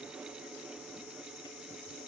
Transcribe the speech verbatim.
(no speech)